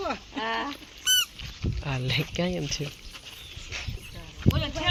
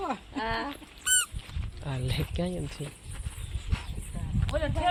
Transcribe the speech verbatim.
આ લે ક્યાં એમ છે